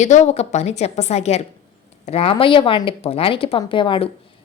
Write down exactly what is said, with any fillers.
ఏదో ఒక పని చెప్పసాగారు. రామయ్య వాణ్ణి పొలానికి పంపేవాడు.